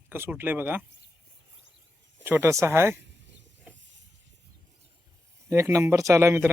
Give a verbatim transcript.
कसं सुटलंय बघा, छोटंसं आहे. एक नंबर चाला मित्रांनो.